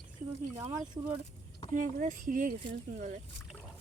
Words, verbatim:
শুরু ছিল আমার শুরুর এখানে ছিঁড়ে গেছে নতুন বলে